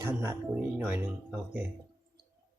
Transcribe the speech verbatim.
ถนัดกว่านี้หน่อยหนึ่งโอเค